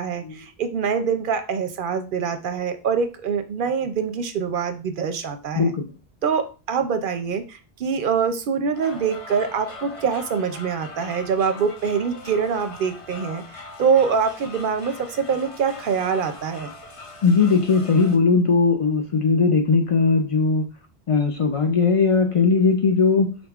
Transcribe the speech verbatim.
है, एक नए दिन का एहसास दिलाता है और एक अ, नए दिन की शुरुआत भी दर्शाता है। बिल्कुल। तो आप बताइए कि अ, सूर्योदय देखकर आपको क्या समझ में आता है? जब आप वो पहली किरण आप देखते हैं, तो आपके दिमाग में सबसे पहले क्या ख़्याल आता है? जी देखिए, सही बोलूँ तो अ, सूर्योदय देखने का जो अ, सौभाग्य है या कह लीजिए कि जो